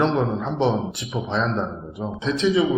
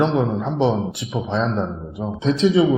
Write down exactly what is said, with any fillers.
이런 거는 한번 짚어봐야 한다는 거죠. 대체적으로